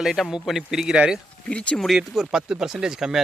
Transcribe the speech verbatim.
லைட்டாக மூவ் பண்ணி பிரிக்கிறாரு. பிரித்து முடியறதுக்கு ஒரு பத்து பர்சன்டேஜ் கம்மியாக